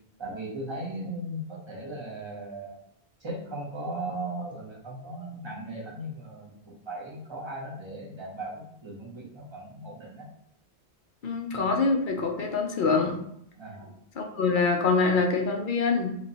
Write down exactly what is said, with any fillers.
tại vì tôi thấy có thể là sếp không có gọi là không có nặng nề lắm, nhưng mà cũng phải có ai đó để đảm bảo cái chất lượng công việc nó vẫn ổn định á. Ừ, có chứ, phải có kế toán trưởng, À, xong rồi là còn lại là kế toán viên.